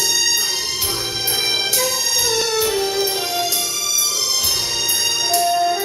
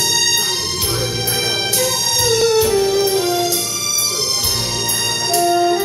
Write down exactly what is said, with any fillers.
(no speech)